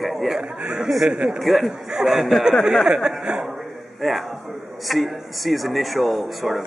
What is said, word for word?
Yeah, good. Then, uh, yeah. yeah. See, see his initial sort of